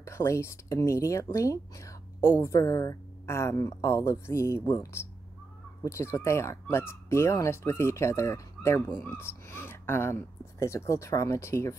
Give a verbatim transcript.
placed immediately over um, all of the wounds, which is what they are. Let's be honest with each other. They're wounds. Um, physical trauma to your